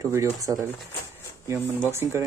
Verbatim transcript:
तो वीडियो कैसा लगे ये हम अनबॉक्सिंग करें।